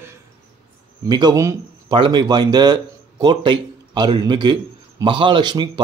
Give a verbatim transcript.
மிகவும் பழமை வாய்ந்த கோட்டை அருள்மிகு மகாலட்சுமி